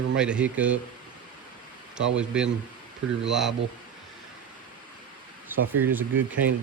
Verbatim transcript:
Never made a hiccup. It's always been pretty reliable. So I figured it's a good cane